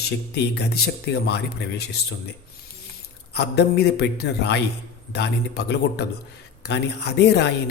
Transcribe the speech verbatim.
శక్తి గతిశక్తిగా మారి ప్రవేశిస్తుంది. అద్దం మీద పెట్టిన రాయి దానిని పగలగొట్టదు, కానీ అదే రాయిని